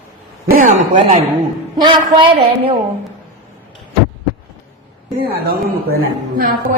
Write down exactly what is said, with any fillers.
မင်းကမခွဲနိုင်ဘူးငါခွဲတယ်မျိုးမင်းကတော့မခွဲနိုင်ဘူးငါခွဲ